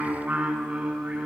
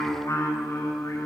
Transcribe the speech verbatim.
(no speech)